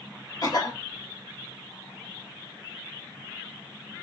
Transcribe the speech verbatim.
(no speech)